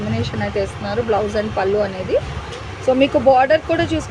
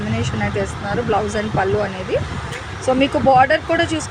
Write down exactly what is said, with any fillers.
Combination అయితే ఇస్తున్నారు blouse and పళ్ళు అనేది. సో మీకు బార్డర్ కూడా చూసుకుంటే